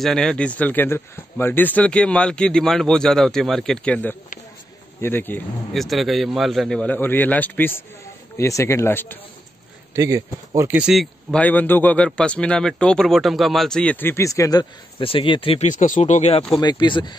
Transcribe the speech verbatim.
Design है digital के अंदर माल। डिजिटल के माल की डिमांड बहुत ज्यादा होती है मार्केट के अंदर। ये देखिए इस तरह का ये माल रहने वाला है। और ये लास्ट पीस, ये सेकंड लास्ट, ठीक है। और किसी भाई बंधु को अगर पश्मीना में टॉप और बॉटम का माल चाहिए थ्री पीस के अंदर, जैसे कि ये थ्री पीस का सूट हो गया आपको, मैं एक पीस